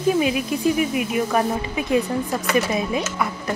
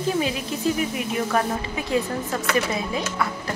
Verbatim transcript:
कि मेरी किसी भी वीडियो का नोटिफिकेशन सबसे पहले आप तक